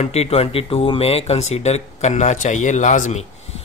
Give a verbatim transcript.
Twenty twenty two में consider करना चाहिए लाजमी।